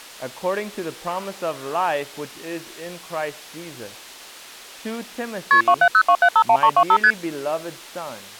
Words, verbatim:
according to the promise of life which is in Christ Jesus. To Timothy, my dearly beloved son,